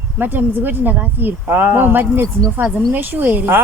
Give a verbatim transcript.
matambudziko kuti ndakafirwa. Mau madinedzinofa dzomunoshuwa here?